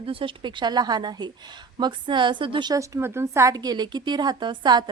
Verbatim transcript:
सदुसष्ट पेक्षा लहान आहे। मग सदुसष्ट मधून साठ गेले किती राहतं? सात